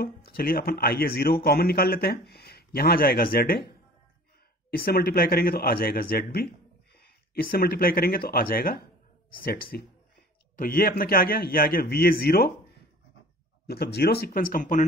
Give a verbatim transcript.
चलिए अपन आई ए जीरो को कॉमन निकाल लेते हैं। यहां जाएगा जेड ए, इससे मल्टीप्लाई करेंगे तो आ जाएगा जेड बी, इससे मल्टीप्लाई करेंगे तो आ जाएगा जेड सी। तो ये अपना क्या आ गया, ये आ गया वी ए जीरो, मतलब जीरो सीक्वेंस कंपोनेंट